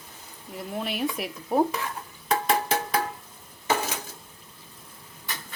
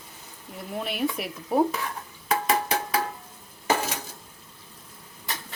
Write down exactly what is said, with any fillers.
இது மூணையும் சேர்த்துப்போம்.